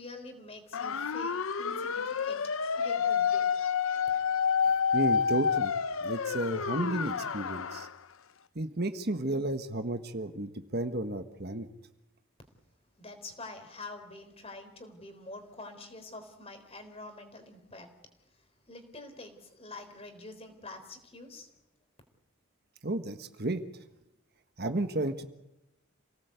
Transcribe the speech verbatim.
really makes you feel insignificant in a good way. Mm, totally. It's a humbling experience. It makes you realize how much uh, we depend on our planet. That's why I have been trying to be more conscious of my environmental impact. Little things like reducing plastic use. Oh, that's great. I've been trying to